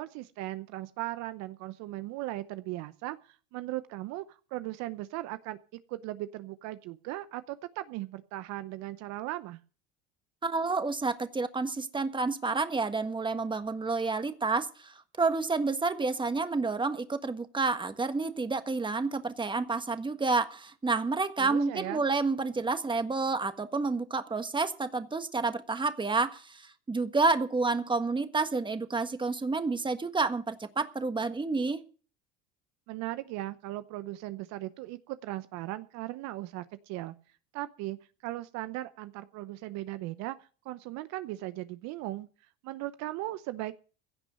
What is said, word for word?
konsisten, transparan, dan konsumen mulai terbiasa, menurut kamu produsen besar akan ikut lebih terbuka juga atau tetap nih bertahan dengan cara lama? Kalau usaha kecil konsisten transparan ya dan mulai membangun loyalitas, produsen besar biasanya mendorong ikut terbuka agar nih tidak kehilangan kepercayaan pasar juga. Nah, mereka Bagusnya mungkin ya. mulai memperjelas label ataupun membuka proses tertentu secara bertahap ya. Juga dukungan komunitas dan edukasi konsumen bisa juga mempercepat perubahan ini. Menarik ya kalau produsen besar itu ikut transparan karena usaha kecil. Tapi kalau standar antar produsen beda-beda, konsumen kan bisa jadi bingung. Menurut kamu sebaik